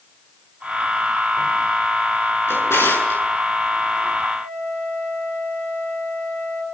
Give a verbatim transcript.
(no speech)